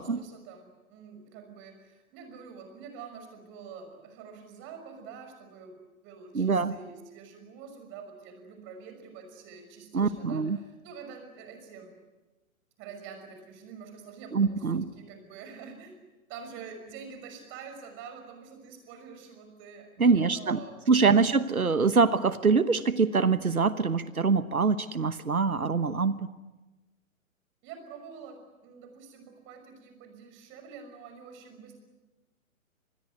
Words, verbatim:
что там, как бы, я говорю, вот мне главное, чтобы был хороший запах, да, чтобы был Да. чистый, свежий воздух, да, вот я люблю проветривать э, частично, да. Мгм. Ну, когда э, эти радиаторы включены, немножко сложнее, потому что Мгм. все-таки, как бы, там же деньги-то считаются, да, потому что ты используешь вот э, Конечно. именно Слушай, а насчет, э, запахов ты любишь какие-то ароматизаторы, может быть, аромапалочки, масла, аромалампы? Я пробовала, м, допустим, покупать такие подешевле, но они очень быстро